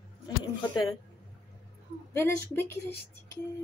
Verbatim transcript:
این میخواد بره. ولش بگیرش دیگه.